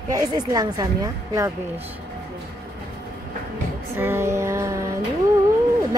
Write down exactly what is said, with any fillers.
Guys, is langsam ya, glaube ich. Saya